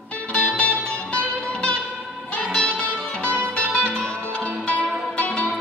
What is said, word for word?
(no speech)